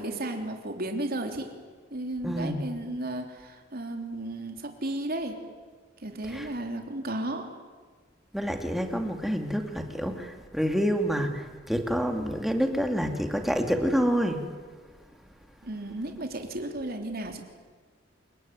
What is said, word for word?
cái sàn mà phổ biến bây giờ ấy chị. Đấy, bên uh, uh, Shopee đấy, kiểu thế là, là cũng có. Với lại chị thấy có một cái hình thức là kiểu review mà chỉ có những cái nick đó là chỉ có chạy chữ thôi. Ừ, nick mà chạy chữ thôi là như nào chị?